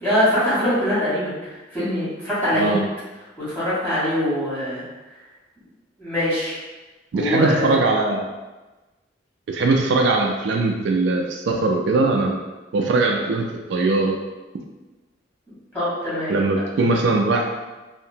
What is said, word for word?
يا اتفرجت على افلام كلها تقريبا. فيلم اتفرجت على اه. هيت، واتفرجت عليه وماشي. بتحب تتفرج على بتحب تتفرج على افلام في ال- في السفر وكده؟ انا بتفرج على افلام في الطياره طب تمام. لما بتكون مثلا رايح